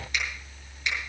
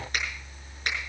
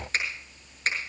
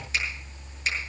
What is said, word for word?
(no speech)